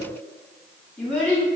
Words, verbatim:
You ready?